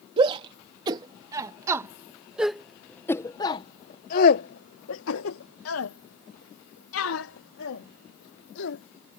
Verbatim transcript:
(no speech)